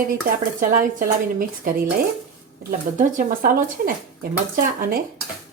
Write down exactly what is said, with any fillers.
એ રીતે આપણે ચલાવી ચલાવીને મિક્સ કરી લઈએ એટલે બધો જે મસાલો છે ને એ મરચાં અને